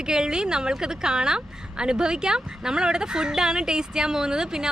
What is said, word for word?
കേൾവി, നമ്മൾക്കത് കാണാം, അനുഭവിക്കാം. നമ്മളവിടുത്തെ ഫുഡാണ് ടേസ്റ്റ് ചെയ്യാൻ പോകുന്നത്. പിന്നെ